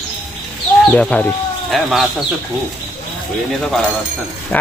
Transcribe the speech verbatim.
ব্যাপারী। হ্যাঁ মাছ আছে খুব, ধরে নিয়ে তো পারা যাচ্ছে না।